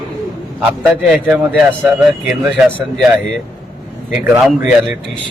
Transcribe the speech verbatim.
आत्ताच्या ह्याच्यामध्ये असणारं केंद्र शासन जे आहे हे ग्राउंड रियालिटी